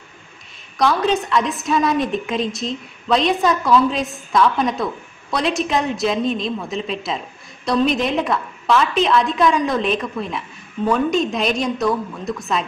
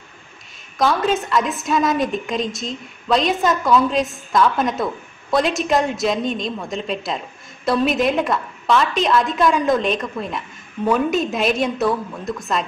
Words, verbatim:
కాంగ్రెస్ అధిష్టానాన్ని ధిక్కరించి వైఎస్ఆర్ కాంగ్రెస్ స్థాపనతో పొలిటికల్ జర్నీని మొదలుపెట్టారు. తొమ్మిదేళ్లుగా పార్టీ అధికారంలో లేకపోయినా మొండి ధైర్యంతో ముందుకు సాగారు.